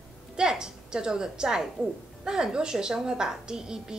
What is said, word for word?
Debt 叫做的债务，那很多学生会把 D E B